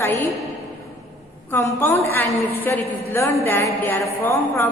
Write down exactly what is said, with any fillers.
type compound and mixture, it is learned that they are formed from